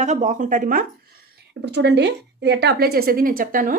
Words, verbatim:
బాగుంటుందిమా. ఇప్పుడు చూడండి ఇది ఎట్లా అప్లై చేసేది నేను చెప్తాను.